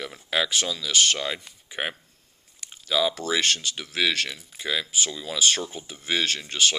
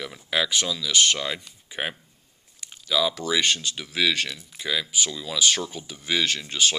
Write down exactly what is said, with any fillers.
You have an X on this side, okay? The operations division, okay? So we want to circle division just like